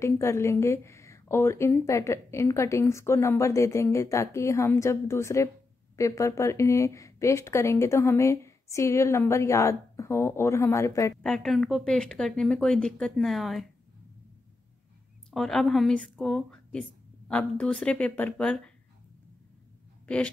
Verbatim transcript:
Cutting कर लेंगे और इन पैटर्न इन कटिंग्स को नंबर दे देंगे ताकि हम जब दूसरे पेपर पर इन्हें पेस्ट करेंगे तो हमें सीरियल नंबर याद हो और हमारे पैटर्न को पेस्ट करने में कोई दिक्कत न आए। और अब हम इसको इस अब दूसरे पेपर पर पेस्ट